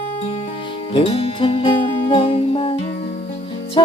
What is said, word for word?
ลืมเธอลืมได้ไหม